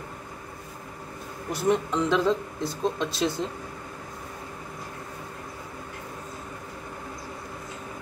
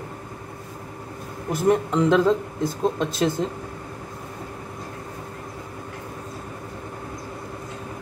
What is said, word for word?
उसमें अंदर तक इसको अच्छे से